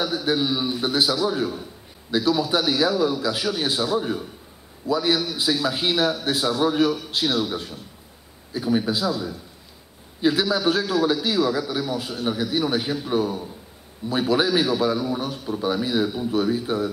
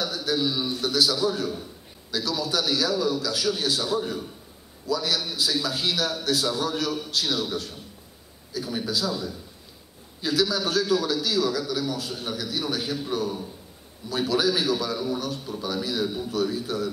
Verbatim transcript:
del, del desarrollo, de cómo está ligado a educación y desarrollo. ¿O alguien se imagina desarrollo sin educación? Es como impensable. Y el tema del proyecto colectivo, acá tenemos en Argentina un ejemplo muy polémico para algunos, pero para mí desde el punto de vista de